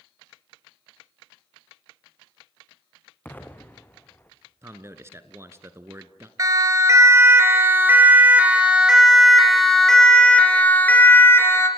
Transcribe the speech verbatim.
Tom noticed at once that the word duck